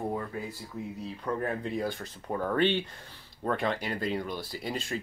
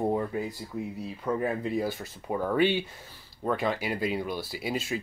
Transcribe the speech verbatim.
for basically the program videos for Support R E, working on innovating the real estate industry.